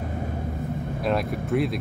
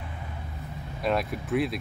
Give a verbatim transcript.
and I could breathe again.